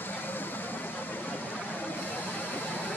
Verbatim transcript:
(no speech)